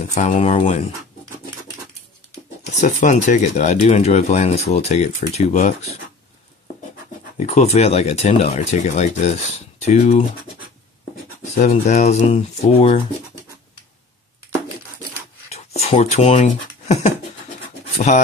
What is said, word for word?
and find one more win. It's a fun ticket though. I do enjoy playing this little ticket for two bucks. It'd be cool if we had like a ten dollar ticket like this. Two, seven thousand, four, four twenty, five.